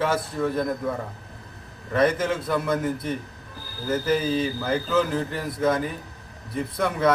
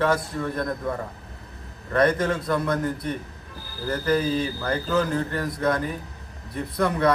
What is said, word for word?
వికాస్ యోజన ద్వారా రైతులకు సంబంధించి ఏదైతే ఈ మైక్రో న్యూట్రియన్స్ కానీ జిప్సమ్ కానీ